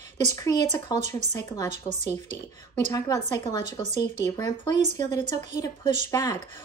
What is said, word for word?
This creates a culture of psychological safety. When we talk about psychological safety, where employees feel that it's okay to push back